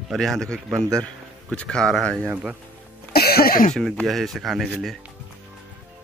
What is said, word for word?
और यहाँ देखो एक बंदर कुछ खा रहा है। यहाँ पर किसी ने दिया है इसे खाने के लिए।